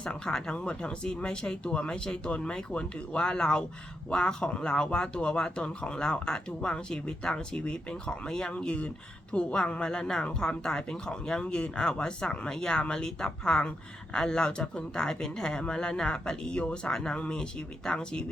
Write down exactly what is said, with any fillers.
สังขารทั้งหมดทั้งสิ้นไม่ใช่ตัวไม่ใช่ตนไม่ควรถือว่าเราว่าของเราว่าตัวว่าตนของเราอาจทุวังชีวิตต่างชีวิตเป็นของไม่ยั่งยืนทุวังมรณังความตายเป็นของยั่งยืนอาวัสสังมยามลิตพังอันเราจะพึงตายเป็นแท้มรณะปริโยสานังเมชีวิตต่างชีวิต